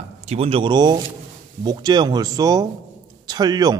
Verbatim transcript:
기본적으로 목재형 홀소, 철용,